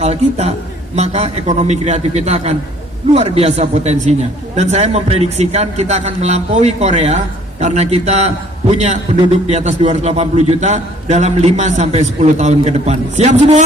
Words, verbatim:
kita, maka ekonomi kreatif kita akan luar biasa potensinya. Dan saya memprediksikan kita akan melampaui Korea karena kita punya penduduk di atas dua ratus delapan puluh juta dalam lima sampai sepuluh tahun ke depan. Siap semua?